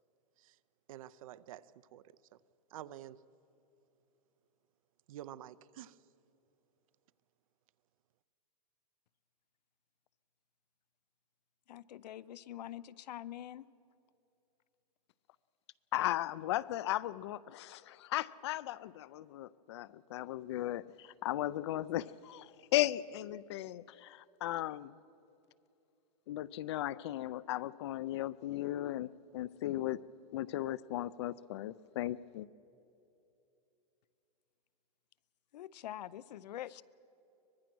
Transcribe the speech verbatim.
And I feel like that's important. So I'll land. You're my mic. Doctor Davis, you wanted to chime in? I wasn't. I was going. that was that was that, that was good. I wasn't going to say anything, um, but you know I can. I was going to yield to you and, and see what, what your response was first. Thank you. Good job. This is rich.